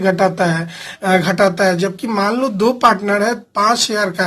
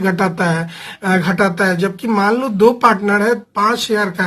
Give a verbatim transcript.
घटाता है घटाता है जबकि मान लो दो पार्टनर है, पांच शेयर का